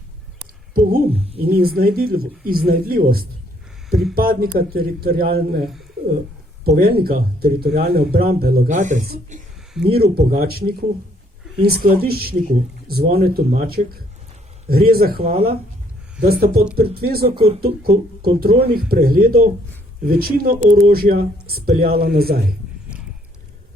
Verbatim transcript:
Pogum in iznajdljivost pripadnika teritorijalne, eh, poveljnika teritorijalne obrambe Logatec, Miru Pogačniku in skladiščniku Zvonetu Maček gre zahvala, da sta pod pretvezo kontrolnih pregledov večino orožja speljala nazaj.